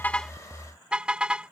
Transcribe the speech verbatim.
(no speech)